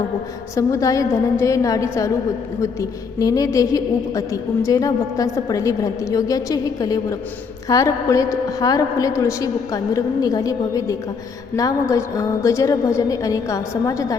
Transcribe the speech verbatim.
समुदाय धनंजय नाडी चालू होती, नेने देही ऊब अति, उमजेना भक्तांस पडली भ्रांती. योग्याचे हे कलेवर हार फुले हार फुले तुळशी बुक्का, मिरवून निघाली भव्य देखा. नाम गज गजर भजने अनेका, समाज